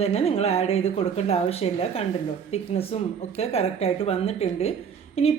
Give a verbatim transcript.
തന്നെ നിങ്ങൾ ആഡ് ചെയ്ത് കൊടുക്കേണ്ട ആവശ്യമില്ല. കണ്ടല്ലോ, തിക്നെസ്സും ഒക്കെ കറക്റ്റായിട്ട് വന്നിട്ടുണ്ട്. ഇനി